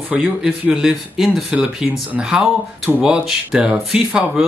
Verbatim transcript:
for you if you live in the Philippines on how to watch the FIFA World